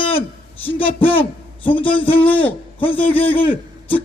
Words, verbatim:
신가평 송전선로 건설 계획을